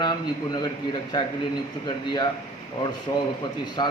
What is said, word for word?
राम जी को नगर की रक्षा के लिए नियुक्त कर दिया और सौ रुपये साल